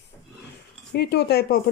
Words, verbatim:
И тут